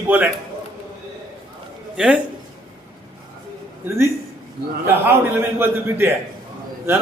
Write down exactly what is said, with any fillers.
போல எழுதி ஹாவடியில் போய் பார்த்து போயிட்டு